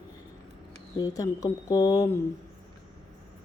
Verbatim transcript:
หรือทำกลมๆ